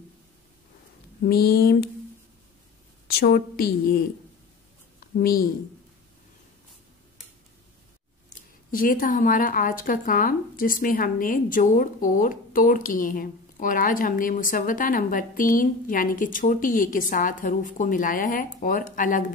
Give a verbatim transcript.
Meme छोटी ये मी। ये था हमारा आज का काम जिसमें हमने जोड़ और तोड़ किए हैं और आज हमने मुसव्वता नंबर तीन यानी कि छोटी ये के साथ हरूफ को मिलाया है और अलग